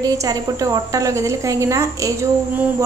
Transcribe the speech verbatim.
चारिपटे अट्टा लगे कहीं ये जो